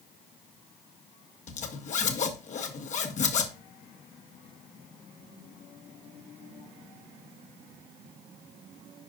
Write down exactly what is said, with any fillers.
(no speech)